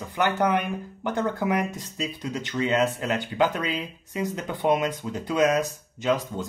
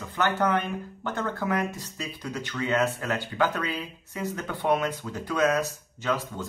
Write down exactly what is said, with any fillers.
of flight time, but I recommend to stick to the three S L H P battery since the performance with the two S just wasn't